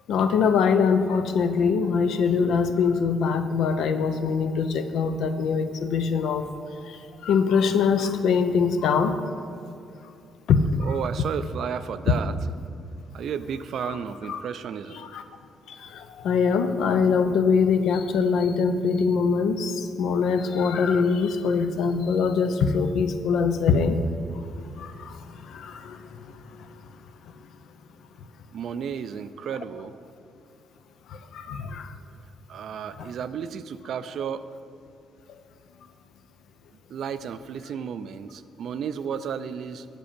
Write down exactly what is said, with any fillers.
Not in a while, unfortunately. My schedule has been so packed, but I was meaning to check out that new exhibition of Impressionist paintings down. Oh, I saw a flyer for that. Are you a big fan of Impressionism? I am. I love the way they capture light and fleeting moments. Monet's water lilies, for example, are just so peaceful and serene. Monet is incredible. Uh, his ability to capture light and fleeting moments. Monet's water lilies